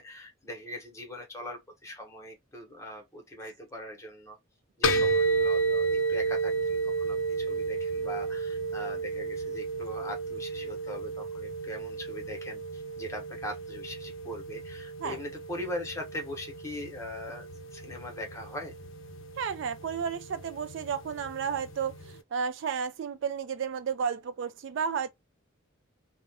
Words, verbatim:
দেখা গেছে জীবনে চলার পথে সময় একটু আ অতিবাহিত করার জন্য যে সময়গুলো একটু একা থাকতেন তখন আপনি ছবি দেখেন বা আ দেখা গেছে যে একটু আত্মবিশ্বাসী হতে হবে তখন একটু এমন ছবি দেখেন যেটা আপনাকে আত্মবিশ্বাসী করবে। হ্যাঁ। এমনিতে পরিবারের সাথে বসে কি আ সিনেমা দেখা হয়? হ্যাঁ, হ্যাঁ, পরিবারের সাথে বসে যখন আমরা হয়তো আ সা সিম্পল নিজেদের মধ্যে গল্প করছি বা হয়